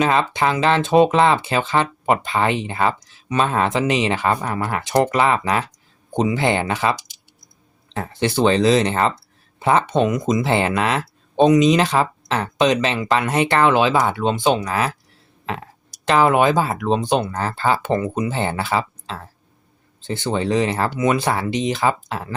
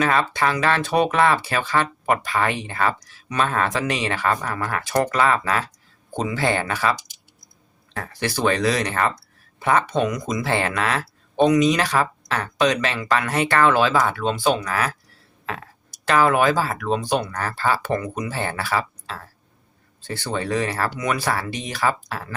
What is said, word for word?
นะครับทางด้านโชคลาภแคล้วคลาดปลอดภัยนะครับมหาเสน่ห์นะครับอ่ามหาโชคลาภนะขุนแผนนะครับอ่าสวยๆเลยนะครับพระผงขุนแผนนะองค์นี้นะครับอ่าเปิดแบ่งปันให้เก้าร้อยบาทรวมส่งนะอ่าเก้าร้อยบาทรวมส่งนะพระผงขุนแผนนะครับอ่าสวยๆเลยนะครับมวลสารดีครับอ่า